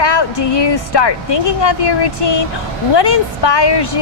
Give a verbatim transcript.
How do you start thinking of your routine? What inspires you?